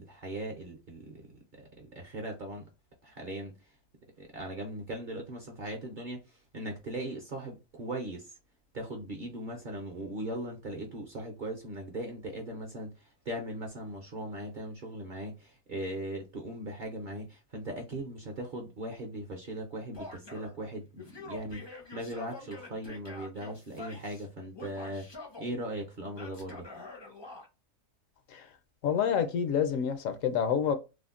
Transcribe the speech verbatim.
الحياة ال ال ال الآخرة طبعا حاليا، على جنب نتكلم دلوقتي مثلا في حياة الدنيا، انك تلاقي صاحب كويس تاخد بإيده مثلا و- ويلا انت لقيته صاحب كويس، وانك ده انت قادر مثلا تعمل مثلا مشروع معاه، تعمل شغل معاه، اه تقوم بحاجة معاه. فانت اكيد مش هتاخد واحد بيفشلك، واحد بيكسلك، واحد يعني ما بيدعكش الخير، ما بيدعكش لأي حاجة. فانت ايه رأيك في الأمر ده برضه؟ والله أكيد لازم يحصل كده. هو